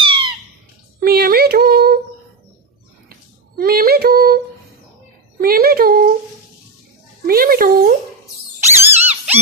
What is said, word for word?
Miamitu. Miamitu. Miamitu. Miamitu.